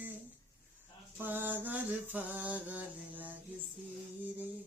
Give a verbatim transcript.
पागल पागल लगसी रे।